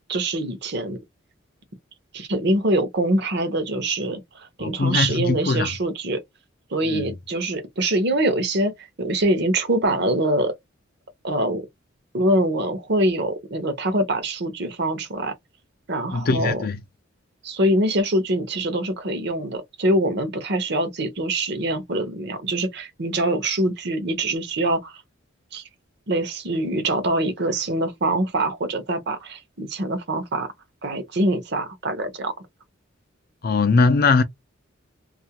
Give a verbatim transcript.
就是以前肯定会有公开的，就是临床实验的一些数据，所以就是不是因为有一些有一些已经出版了的呃论文会有那个，他会把数据放出来，然后对对对，所以那些数据你其实都是可以用的，所以我们不太需要自己做实验或者怎么样，就是你只要有数据，你只是需要类似于找到一个新的方法，或者再把以前的方法改进一下，大概这样的。哦，那那